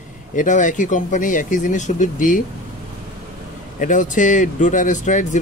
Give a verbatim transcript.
এটাও একই কোম্পানি, একই জিনিস, শুধু ডি। এটা হচ্ছে ডোটা রেস্ট্রাইট